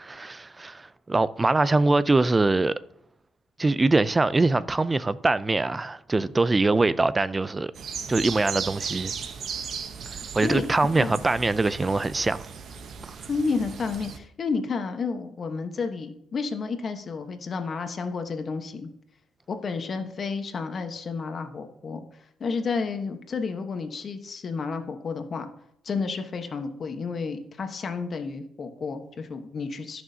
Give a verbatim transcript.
然后麻辣香锅就是就是有点像有点像汤面和拌面啊，就是都是一个味道，但就是就是一模一样的东西。我觉得这个汤面和拌面这个形容很像。汤面和拌面，因为你看啊，因为我们这里为什么一开始我会知道麻辣香锅这个东西？我本身非常爱吃麻辣火锅，但是在这里如果你吃一次麻辣火锅的话，真的是非常的贵，因为它相等于火锅，就是你去